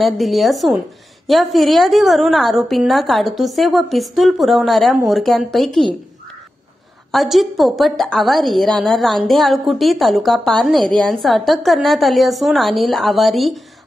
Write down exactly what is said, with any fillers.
दिली असून या फिर्यादीवरून आरोपींना काडतुसे व पिस्तूल पुरवणाऱ्या म्होरक्यांपैकी अजित पोपट आवारी राहणार रांधे आळकुटी तालुका पारनेर यांचा अटक करण्यात आली असून अनिल आवारी